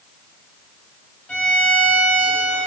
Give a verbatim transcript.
(no speech)